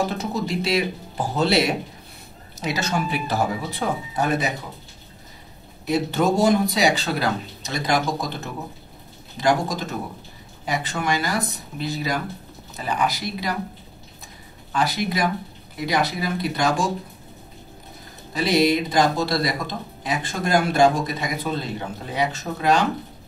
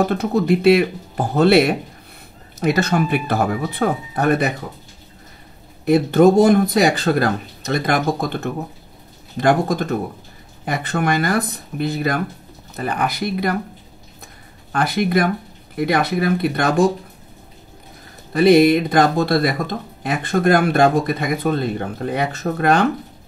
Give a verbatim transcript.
কতটুকু দিতে হলে এটা সম্পৃক্ত হবে বুঝছো? তাহলে দেখো এর দ্রবণ হচ্ছে একশো গ্রাম, তাহলে দ্রাবক কতটুকু? দ্রাবক কতটুকু? একশো মাইনাস বিশ গ্রাম, তাহলে আশি গ্রাম। আশি গ্রাম, এটা আশি গ্রাম কি দ্রাবক? তাহলে এর দ্রাব্যতা দেখো তো, একশো গ্রাম দ্রাবকে থাকে চল্লিশ গ্রাম, তাহলে একশো গ্রাম